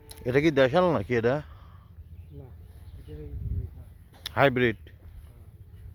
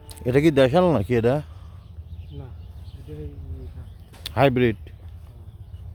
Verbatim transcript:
এটা কি দেশাল নাকি? এটা না, এটা হাইব্রিড।